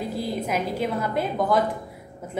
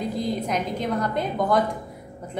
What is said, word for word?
कि सैंडी के वहाँ पे बहुत मतलब